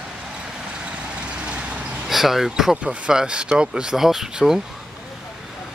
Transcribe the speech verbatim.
So proper first stop was the hospital.